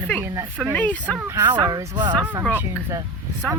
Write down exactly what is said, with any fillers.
think in that for me, some power some, as well. Some, some rock, tunes are some